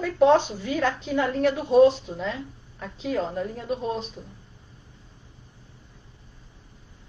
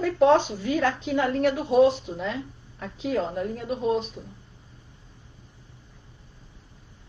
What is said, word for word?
também posso vir aqui na linha do rosto, né? Aqui, ó, na linha do rosto.